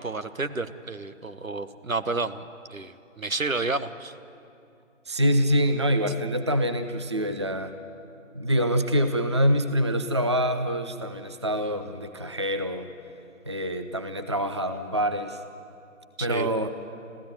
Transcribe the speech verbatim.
o bartender, eh, o, o- no, perdón, eh, mesero, digamos. Sí, sí, sí, no, y bartender también, inclusive ya, digamos que fue uno de mis primeros trabajos, también he estado de cajero, eh, también he trabajado en bares, Sí. pero